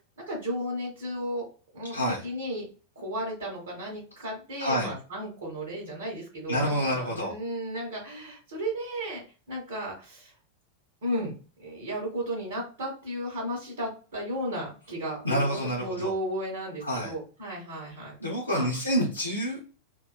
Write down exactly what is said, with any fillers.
なんか情熱をん、はい。的に壊れたのか何かで、まあ、はい。さんこの例じゃないですけど、なるほどなるなんか、うほど。ーん、なんか、それで、なんか、うん、え、やることになったっていう話だったような気が、うなるほどなるほうど。ろ覚えなんですけはい。ど、はいはいはい。で、僕はにまあせんじゅう